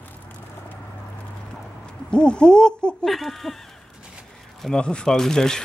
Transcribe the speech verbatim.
Uhul! A nossa sogra já